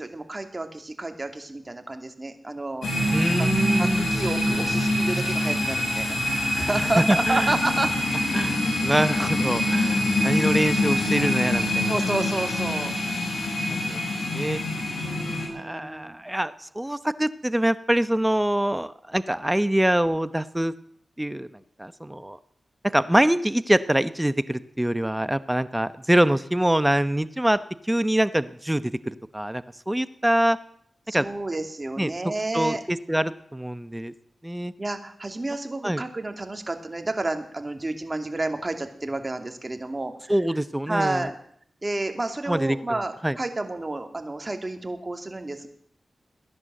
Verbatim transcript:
でも書いては消し書いては消しみたいな感じですね。あのバックキーを押すスピードだけが速くなるみたいな。なるほど。何の練習をしているのやらみたいな。そうそうそうそう。えあいや創作ってでもやっぱりそのなんかアイディアを出すっていうなんかそのなんか毎日いちやったらいち出てくるっていうよりはやっぱなんかゼロの日も何日もあって急になんかじゅう出てくるとかなんかそういったなんかそうですよね特徴性質があると思うんですね。いや初めはすごくはい。書くの楽しかったのでだからあのじゅういちまんじぐらいも書いちゃってるわけなんですけれども。そうですよね。はい。でまあそれここまででをきてます。まあはい。書いたものをあのサイトに投稿するんです